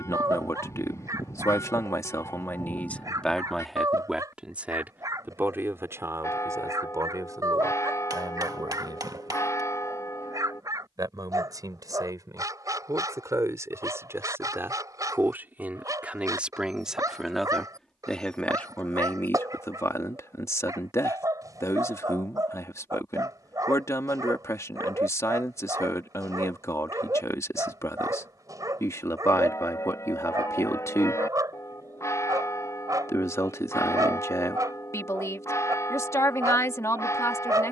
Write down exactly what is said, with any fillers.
did not know what to do, so I flung myself on my knees, bowed my head and wept and said, "The body of a child is as the body of the Lord. I am not worthy of you." That moment seemed to save me. Towards the close, it is suggested that, caught in a cunning spring set for another, they have met or may meet with a violent and sudden death. Those of whom I have spoken, who are dumb under oppression and whose silence is heard only of God he chose as his brothers. You shall abide by what you have appealed to. The result is I am in jail. Be believed. Your starving eyes and all be plastered next